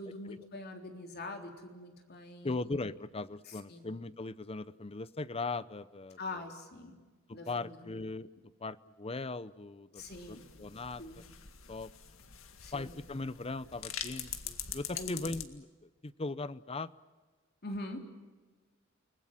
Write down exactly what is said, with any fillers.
tudo muito bem organizado e tudo muito Eu bem. adorei, por acaso, Barcelona. Gostei Sim. muito ali da zona da família Sagrada, da, Ai, da- sim, do da família. parque, do parque Güell, do, da Sim, Barcelonata, top. Pá, e fui sim. também no verão, estava quente. Eu até fiquei Aí. bem, tive que alugar um carro, Uhum.